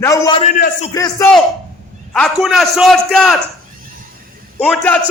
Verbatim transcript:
na uamini Yesu Kristo. Hakuna shortcut. Uta